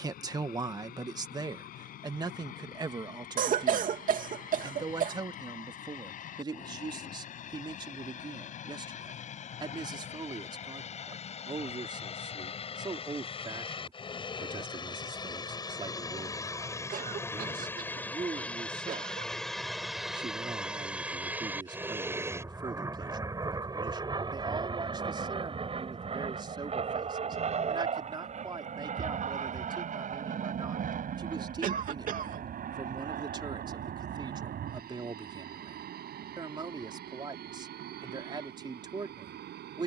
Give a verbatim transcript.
Can't tell why, but it's there, and nothing could ever alter the feeling. And though I told him before that it was useless, he mentioned it again yesterday at Missus Folliot's garden party. Oh, you're so sweet, so old-fashioned, protested Missus Phillips, slightly worried. Yes, you yourself. She went on, adding to her previous pleasure and further pleasure of recognition. They all watched the ceremony with very sober faces, and I could not quite make out whether they took my meaning or not. She was deep in it now. From one of the turrets of the cathedral, a bell began to ring. Ceremonious politeness in their attitude toward me